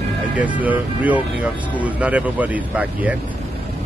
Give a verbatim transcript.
I guess the reopening of school, not everybody is back yet.